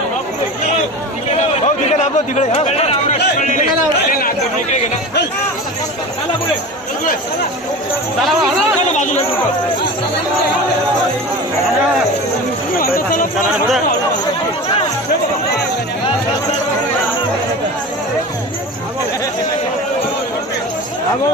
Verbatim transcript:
तिकडे